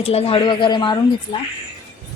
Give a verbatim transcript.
झाडू वगैरे मारून घेतला